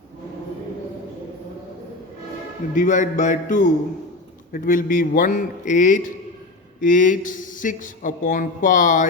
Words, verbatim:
divide by two, it will be one eight eight six upon five